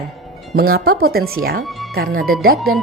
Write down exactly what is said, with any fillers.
Mengapa potensial? Karena dedak dan